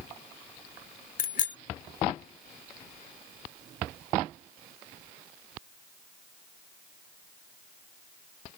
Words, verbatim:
(no speech)